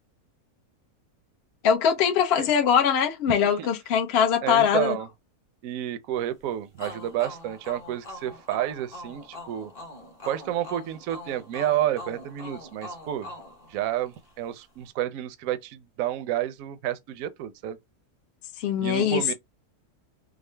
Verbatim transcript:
É o que eu tenho pra fazer agora, né? Melhor do que eu ficar em casa É, parada. então. E correr, pô, ajuda bastante. É uma coisa que você faz assim, que, tipo, pode tomar um pouquinho do seu tempo, meia hora, quarenta minutos, mas, pô, já é uns, uns quarenta minutos que vai te dar um gás o resto do dia todo, sabe? Sim, E é no isso. começo